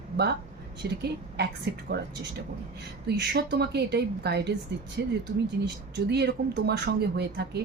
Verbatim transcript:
বা সেটাকে অ্যাকসেপ্ট করার চেষ্টা করি। তো ঈশ্বর তোমাকে এটাই গাইডেন্স দিচ্ছে যে তুমি জিনিস যদি এরকম তোমার সঙ্গে হয়ে থাকে